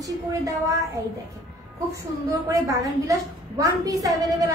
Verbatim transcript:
করে দেওয়া। এই দেখেন খুব সুন্দর করে বাগান বিলাস ওয়ান পিস অ্যাভেলেবেল